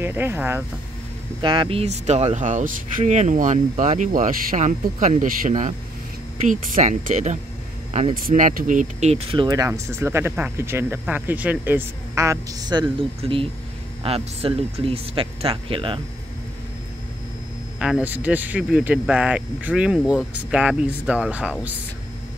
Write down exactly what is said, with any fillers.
Here they have Gabby's Dollhouse three in one body wash, shampoo, conditioner, peat scented, and it's net weight eight fluid ounces. Look at the packaging. The packaging is absolutely absolutely spectacular, and it's distributed by DreamWorks Gabby's Dollhouse.